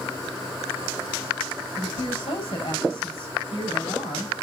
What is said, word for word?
The Q sunset axis, here they are.